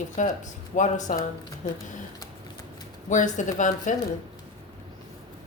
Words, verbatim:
Cups, water sign. Where's the divine feminine?